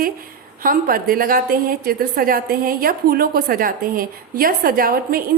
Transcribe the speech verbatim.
हम पर्दे लगाते हैं, चित्र सजाते हैं या फूलों को सजाते हैं या सजावट में इन